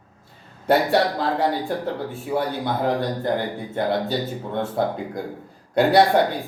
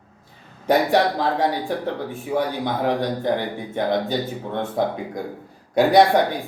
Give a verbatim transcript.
त्यांच्याच मार्गाने छत्रपती शिवाजी महाराजांच्या रयतेच्या राज्याची पुनर्स्थापना करण्यासाठी